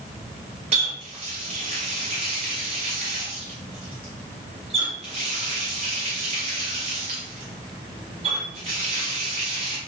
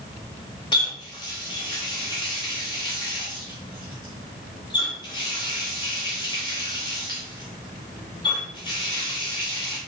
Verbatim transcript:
(no speech)